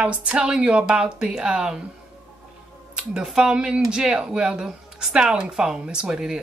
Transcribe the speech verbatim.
I was telling you about the um, the foaming gel, well, the styling foam is what it is.